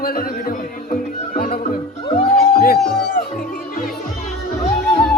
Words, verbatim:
video